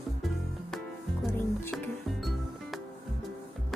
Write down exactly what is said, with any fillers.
корінчики.